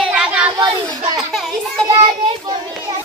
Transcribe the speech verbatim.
लगा